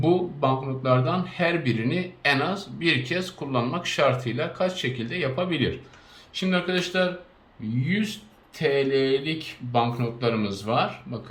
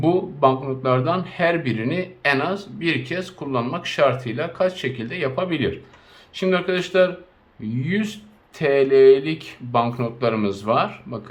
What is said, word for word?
Bu banknotlardan her birini en az bir kez kullanmak şartıyla kaç şekilde yapabilir? Şimdi arkadaşlar yüz T L'lik banknotlarımız var. Bakın.